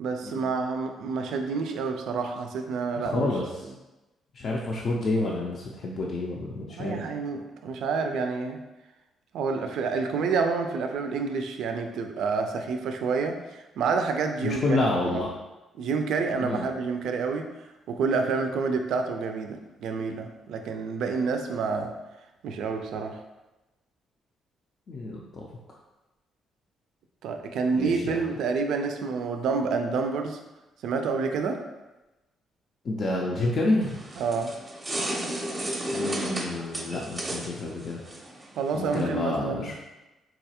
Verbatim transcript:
بس ما ما شدنيش قوي بصراحة، حسيت ان أنا لا مش. خالص. مش عارف مشهور ليه، ولا الناس بتحبه ليه، ولا مش عارف. يعني مش عارف يعني. هو الأف- الكوميديا عموما في الافلام الانجليش يعني بتبقى سخيفة شوية، ما عدا حاجات مش جيم كاري كلها والله. يعني. جيم كاري انا بحب امم. جيم كاري قوي، وكل افلام الكوميدي بتاعته جميلة جميلة، لكن باقي الناس ما مش قوي بصراحة. اتفق. طيب كان ليه ماشي يا فيلم عم. تقريبا اسمه دمب اند دمبرز، سمعته قبل كده؟ ده جيم كاري؟ اه. مم، لا ما سمعتوش قبل كده. خلاص انا ممكن ممكن ابقى ابعته.